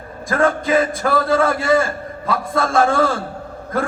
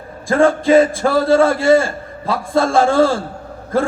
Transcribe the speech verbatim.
저렇게 처절하게 박살나는